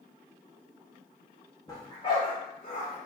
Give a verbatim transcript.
(no speech)